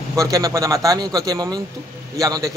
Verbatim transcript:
¿Por qué me puede matar a mí en cualquier momento y a donde